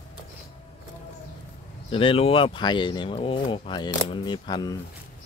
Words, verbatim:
จะได้รู้ว่าไผ่เนี่ยโอ้ไผ่เนี่ยมันมีพันธุ์